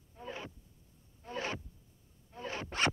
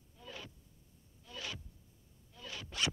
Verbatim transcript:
(no speech)